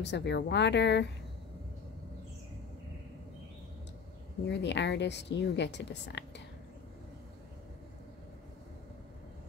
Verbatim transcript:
of your water. You're the artist, you get to decide.